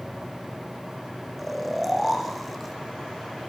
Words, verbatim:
(no speech)